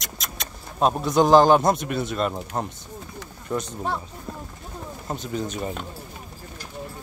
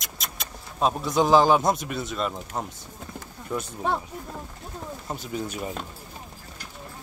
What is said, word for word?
Bak bu kızıllağların hamısı birinci qarnadır, hamısı. Görürsünüz bunlar. Hamısı birinci qarnadır.